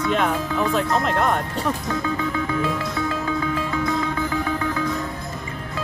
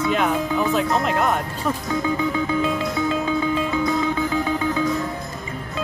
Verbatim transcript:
Yeah, I was like, oh my god.